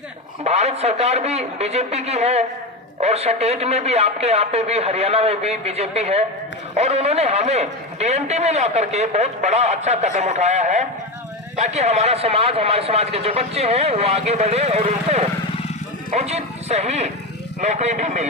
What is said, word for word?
भारत सरकार भी बीजेपी की है और स्टेट में भी आपके यहाँ पे भी हरियाणा में भी बीजेपी है और उन्होंने हमें डीएनटी में ला करके बहुत बड़ा अच्छा कदम उठाया है ताकि हमारा समाज हमारे समाज के जो बच्चे हैं वो आगे बढ़े और उनको उचित सही नौकरी भी मिले।